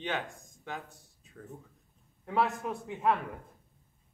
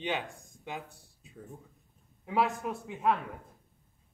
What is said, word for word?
Yes, that's true. Am I supposed to be Hamlet?